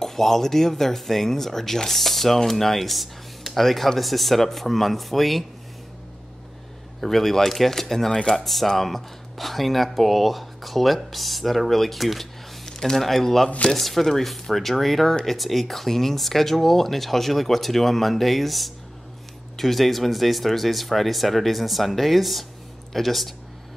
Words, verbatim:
quality of their things are just so nice. I like how this is set up for monthly. I really like it. And then I got some pineapple clips that are really cute. And then I love this for the refrigerator. It's a cleaning schedule, and it tells you like what to do on Mondays, Tuesdays, Wednesdays, Thursdays, Fridays, Saturdays, and Sundays. I just,